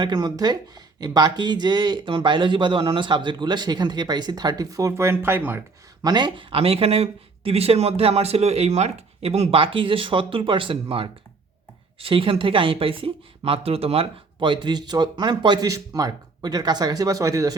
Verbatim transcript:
মার্কের মধ্যে বাকি যে তোমার বায়োলজি বাদে অন্যান্য সাবজেক্টগুলো সেখান থেকে পাইছি thirty four point five mark. মানে আমি এখানে তিরিশের মধ্যে আমার ছিল এই মার্ক এবং বাকি যে সত্তর পার্সেন্ট মার্ক সেইখান থেকে আমি পাইছি মাত্র তোমার পঁয়ত্রিশ মানে পঁয়ত্রিশ মার্ক, ওইটার কাছাকাছি বা পঁয়ত্রিশ